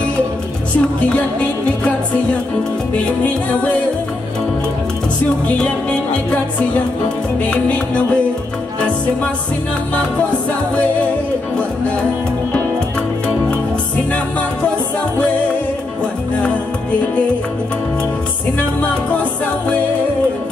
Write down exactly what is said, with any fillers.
Shukiya nini kasi yangu mimi na wewe, shukiya nini kasi yangu mimi na wewe, nasema sina makosa wewe Bwana, sina makosa wewe Bwana, sina makosa wewe.